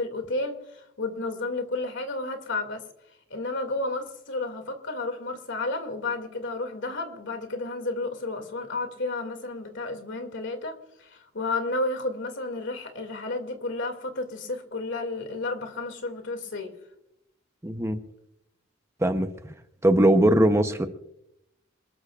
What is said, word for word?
الاوتيل وتنظم لي كل حاجة وهدفع بس. انما جوه مصر لو هفكر هروح مرسى علم، وبعد كده هروح دهب، وبعد كده هنزل الاقصر واسوان اقعد فيها مثلا بتاع اسبوعين ثلاثة. وناوي اخد مثلا الرح... الرحلات دي كلها في فترة الصيف كلها، ال- الاربع خمس شهور بتوع الصيف. مهم. فاهمك. طب لو بره مصر؟